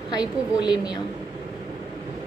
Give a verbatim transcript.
hypovolemia.